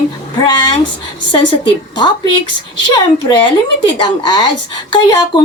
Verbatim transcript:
pranks, sensitive topics, syempre limited ang ads. Kaya kung